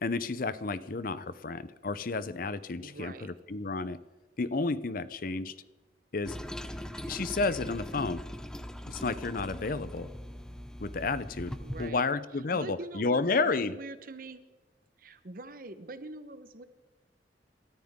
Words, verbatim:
and then she's acting like you're not her friend, or she has an attitude, she can't put her Right. finger on it. The only thing that changed is she says it on the phone, "It's like you're not available with the attitude." "Well, why Right. aren't you But available?" you know what "You're was also married." weird to me? Right, but you know what was weird?